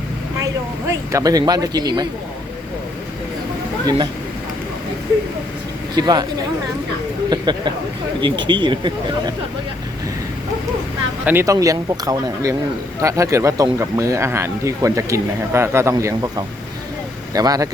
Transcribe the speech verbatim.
ไม่โดนเฮ้ยกลับไปถึงบ้านจะกินอีกไหมกินนะคิดว่ากินในห้องน้ำกินขี้อันนี้ต้องเลี้ยงพวกเขานะเลี้ยงถ้าถ้าเกิดว่าตรงกับมื้ออาหารที่ควรจะกินนะครับก็ก็ต้องเลี้ยงพวกเขาแต่ว่าถ้า